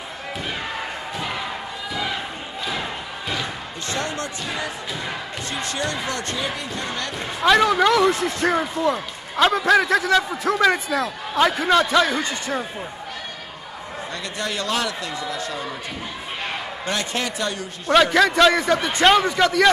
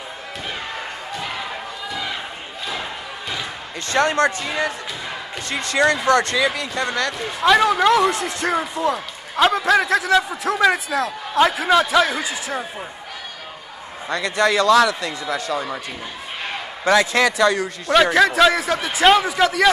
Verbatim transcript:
Is Shelly Martinez, is she cheering for our champion, Kevin Matthews? I don't know who she's cheering for. I've been paying attention to that for two minutes now. I could not tell you who she's cheering for. I can tell you a lot of things about Shelly Martinez, but I can't tell you who she's cheering for. What I can tell you is that the challenger's got the